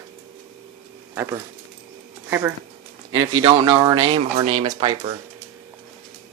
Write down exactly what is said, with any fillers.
Piper. Piper. And if you don't know her name, her name is Piper.